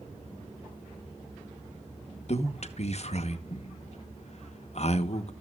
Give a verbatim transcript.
Don't be frightened. I will